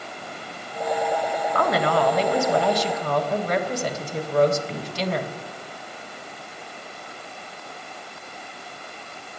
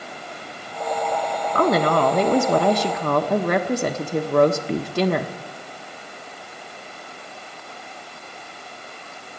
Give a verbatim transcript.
All in all, it was what I should call a representative roast beef dinner.